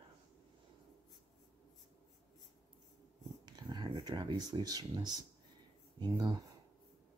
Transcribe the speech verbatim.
Kind of hard to draw these leaves from this angle.